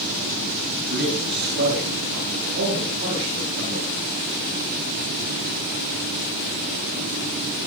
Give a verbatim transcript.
Green, sweating, only punishment.